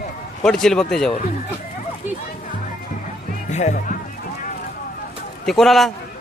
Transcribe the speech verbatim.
पडशील बघ त्याच्यावर. ते कोणाला